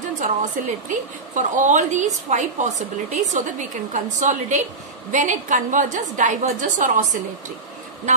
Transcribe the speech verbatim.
Are oscillatory for all these five possibilities, so that we can consolidate when it converges, diverges or oscillatory.